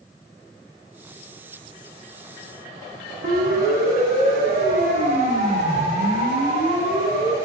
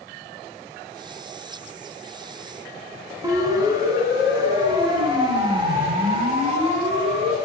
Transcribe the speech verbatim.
(no speech)